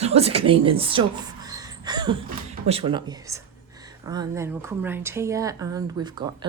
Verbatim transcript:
loads of cleaning stuff, which we'll not use. And then we'll come round here and we've got a